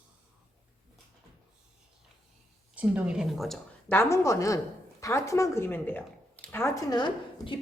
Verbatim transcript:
진동이 되는 거죠. 남은 거는 다트만 그리면 돼요. 다트는 뒷